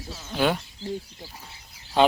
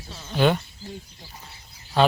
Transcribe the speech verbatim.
હે હા